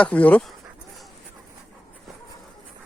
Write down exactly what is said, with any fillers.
takmıyorum.